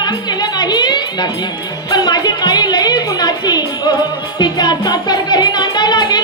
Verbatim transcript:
केलं नाही नाही पण माझी ताई लई गुणाची तिच्या सासर घरी नांदायला गेली